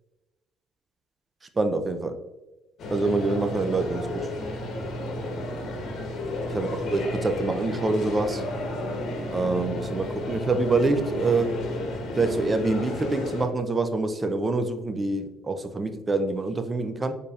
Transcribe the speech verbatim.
Spannend auf jeden Fall. Also wenn man Gewinn macht von den Leuten, ist gut. Ich habe mir auch irgendwelche Konzepte mal angeschaut und sowas. Ähm, müssen wir mal gucken. Ich habe überlegt, äh, vielleicht so Airbnb-Flipping zu machen und sowas. Man muss sich halt eine Wohnung suchen, die auch so vermietet werden, die man untervermieten kann.